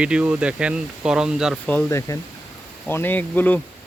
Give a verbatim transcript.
video দেখেন, করমজার ফল দেখেন, অনেকগুলো